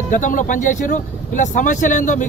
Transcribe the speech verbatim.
గతంలో పనిచేసారు. ఇలా సమస్యలు ఏందో